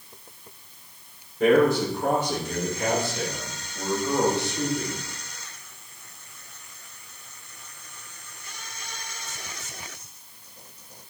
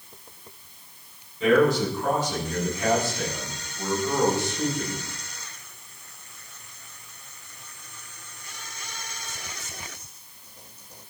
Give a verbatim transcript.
There was a crossing near the cab stand where a girl was sweeping.